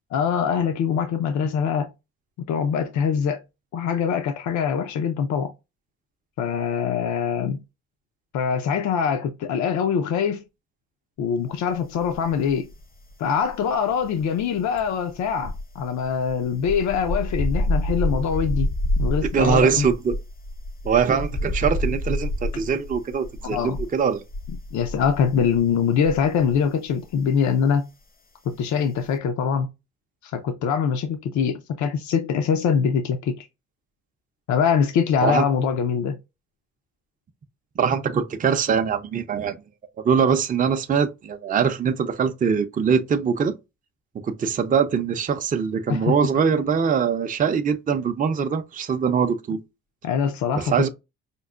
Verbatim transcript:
اه اهلك يجوا معاك المدرسه بقى، وتقعد بقى تتهزق، وحاجه بقى كانت حاجه وحشه جدا طبعا. ف فساعتها كنت قلقان قوي وخايف، وما كنتش عارف اتصرف اعمل ايه. فقعدت بقى راضي في جميل بقى ساعه على ما البي بقى وافق ان احنا نحل الموضوع ودي من غير يا نهار استغراب. اسود. هو فعلا ده كان شرط ان انت لازم تعتذر له وكده وتتذلله اه وكده ولا؟ يا س- اه كانت المديره ساعتها، المديره ما كانتش بتحبني لان انا كنت شقي، انت فاكر طبعا. فكنت بعمل مشاكل كتير، فكانت الست اساسا بتتلكك لي. فبقى مسكت لي عليا بقى صراحه، موضوع جميل ده. صراحه انت كنت كارثه يعني يا عم مينا يعني. لولا بس ان انا سمعت يعني عارف ان انت دخلت كليه طب وكده، وكنت صدقت ان الشخص اللي كان وهو صغير ده شقي جدا بالمنظر ده، ما كنتش صدق ان هو دكتور. انا الصراحه بس عايز. كنت